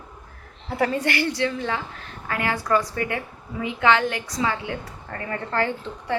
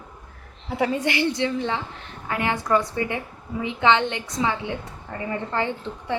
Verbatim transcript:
आता मी जाईल जिमला आणि आज क्रॉसफिट आहे. मी काल लेग्स मारलेत आणि माझे पाय दुखत आहेत.